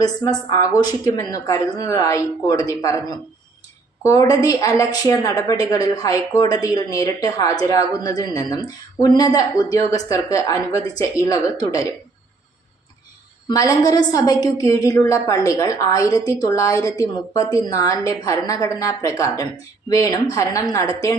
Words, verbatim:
Christmas ആഘോഷിക്കുമെന്നു കരുതുന്നതായി കോടതി പറഞ്ഞു. കോടതി അലക്ഷ്യ നടപടികളിൽ ഹൈക്കോടതിയിൽ നേരിട്ട് ഹാജരാകുന്നതിൽ നിന്നും ഉന്നത ഉദ്യോഗസ്ഥർക്ക് അനുവദിച്ച ഇളവ് തുടരും. മലങ്കര സഭയ്ക്കു കീഴിലുള്ള പള്ളികൾ ആയിരത്തി തൊള്ളായിരത്തി മുപ്പത്തി നാലിലെ ഭരണഘടനാ പ്രകാരം വേണം ഭരണം നടത്തേണ്ട